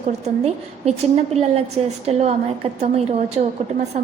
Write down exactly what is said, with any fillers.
కుడుతుంది. మీ చిన్నపిల్లల చేష్టలు అమాయకత్వం ఈరోజు కుటుంబ